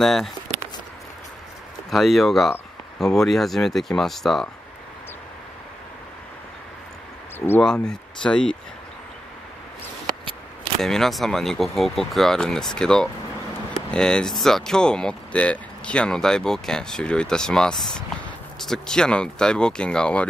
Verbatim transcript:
ね、太陽が昇り始めてきました。うわ、めっちゃいい。え皆様にご報告があるんですけど、えー、実は今日をもってキアの大冒険終了いたします。ちょっとキアの大冒険が終わる